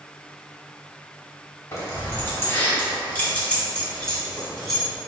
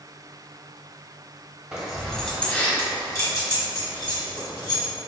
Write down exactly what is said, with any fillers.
(no speech)